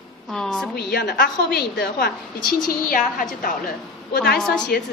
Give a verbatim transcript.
哦，是不一样的啊。后面的话，你轻轻一压，它就倒了。我拿一双鞋子。